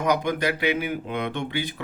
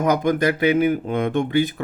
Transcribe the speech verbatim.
आपण त्या ट्रेननी तो ब्रिज